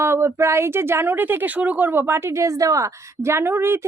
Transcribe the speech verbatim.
প্রায় যে জানুয়ারি থেকে শুরু করব পার্টি ড্রেস দেওয়া। জানুয়ারি